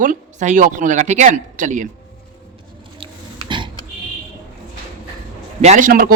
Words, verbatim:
बिल्कुल सही ऑप्शन हो जाएगा। ठीक है, चलिए बयालीस नंबर को